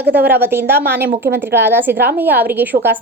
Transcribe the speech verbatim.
ಆಗದವರ ವತಿಯಿಂದ ಮಾನ್ಯ ಮುಖ್ಯಮಂತ್ರಿಗಳಾದ ಸಿದ್ದರಾಮಯ್ಯ ಅವರಿಗೆ ಶೋಕಾಸ್